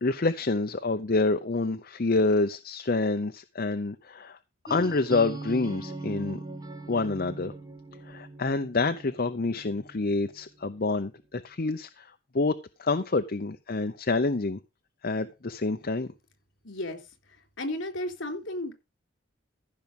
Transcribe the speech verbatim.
reflections of their own fears, strengths, and unresolved dreams in one another. And that recognition creates a bond that feels both comforting and challenging at the same time. Yes. And you know, there's something